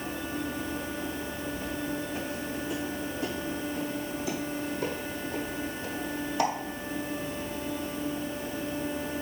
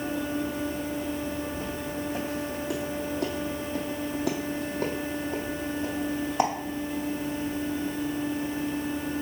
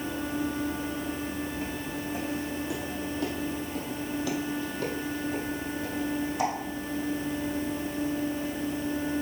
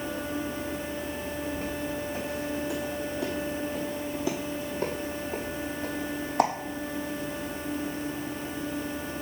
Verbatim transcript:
(no speech)